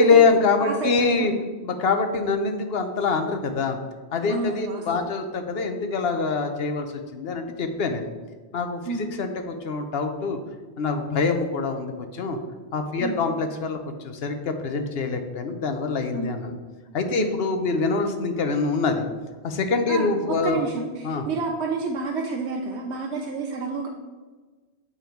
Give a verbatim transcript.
కాబట్టి కాబట్టి నన్ను ఎందుకు అంతలా అనరు కదా, అదేంటది బాగా చదువుతావు కదా ఎందుకు అలాగా చేయవలసి వచ్చింది అని అంటే చెప్పాను నేను. నాకు ఫిజిక్స్ అంటే కొంచెం డౌటు, నాకు భయం కూడా ఉంది కొంచెం. ఆ ఫియర్ కాంప్లెక్స్ వల్ల కొంచెం సరిగ్గా ప్రెజెంట్ చేయలేకపోయాను. దానివల్ల అయింది అన్నాను. అయితే ఇప్పుడు మీరు వినవలసింది ఇంకా విన్ ఉన్నది. ఆ సెకండ్ ఆ! ఇయర్ ఒక్క నిమిషం. ఆ! మీరు అప్పటి నుంచి బాగా చదివారు కదా! బాగా చదివి సడెన్‌గా ఒక